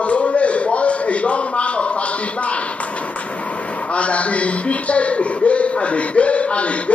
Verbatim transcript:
only a boy, a young man of thirty-nine, and that he repeated again and again and again.